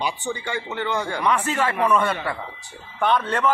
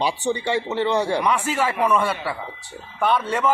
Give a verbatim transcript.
বাৎসরিক আয় পনেরো হাজার, মাসিক আয় পনেরো হাজার টাকা, তার লেবার